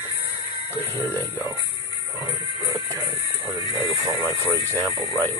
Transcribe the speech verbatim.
But here they go. On the megaphone, like for example, right,